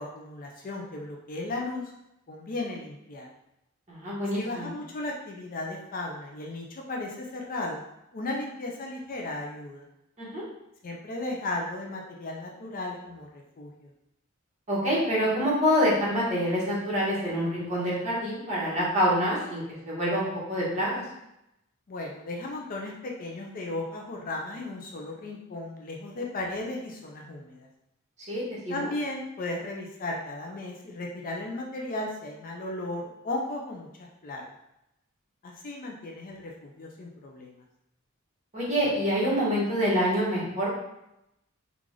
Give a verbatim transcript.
o acumulación que bloquee la luz, conviene limpiar. Ah, Si baja buenísimo. mucho la actividad de fauna y el nicho parece cerrado, una limpieza ligera ayuda. Ujú. Siempre deja algo de material natural como refugio. Ok, pero ¿cómo puedo dejar materiales naturales en un rincón del jardín para la fauna sin que se vuelva un poco de plagas? Bueno, deja montones pequeños de hojas o ramas en un solo rincón, lejos de paredes y zonas húmedas. Sí, te sigo. También puedes revisar cada mes y retirar el material si hay mal olor, hongos o muchas plagas. Así mantienes el refugio sin problemas. Oye, ¿y hay un momento del año mejor